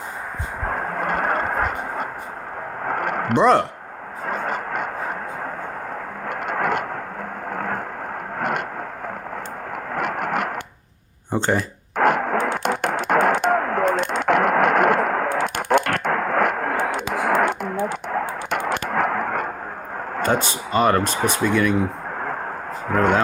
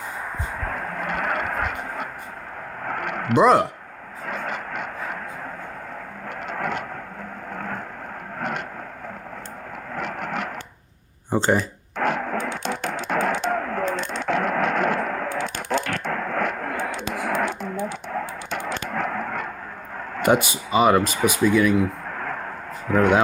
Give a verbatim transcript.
Bruh. Okay. That's odd. I'm supposed to be getting whatever that